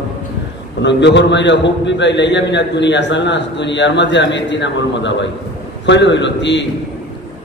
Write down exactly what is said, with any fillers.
কোন জোহর মাইরা খুব বিবাই লাইয়া মিনা দুনিয়া সালনা দুনিয়ার মাঝে আমি তিন আমল মজা পাই ফলে হইল তিন